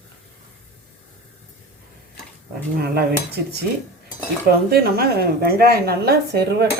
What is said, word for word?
நல்லா வெடிச்சிருச்சு. இப்போ வந்து நம்ம வெங்காயம் நல்லா செருவை